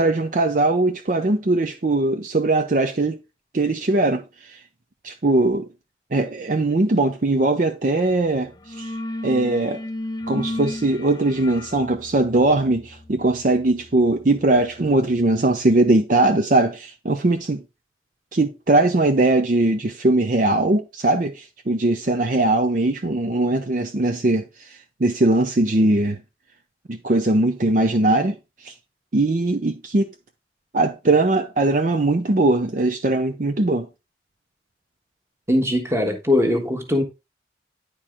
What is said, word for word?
de um casal e, tipo, aventuras, tipo, sobrenaturais que, ele, que eles tiveram. Tipo, é, é muito bom. Tipo, envolve até é, como se fosse outra dimensão, que a pessoa dorme e consegue, tipo, ir pra, tipo, uma outra dimensão, se ver deitada, sabe? É um filme assim, que traz uma ideia de, de filme real, sabe? Tipo, de cena real mesmo. Não, não entra nesse, nesse, nesse lance de, de coisa muito imaginária. E, e que a trama, a trama é muito boa. A história é muito, muito boa. Entendi, cara. Pô, eu curto.